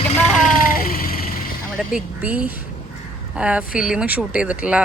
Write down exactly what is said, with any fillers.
നമ്മുടെ big B film shoot ചെയ്തിട്ടുള്ള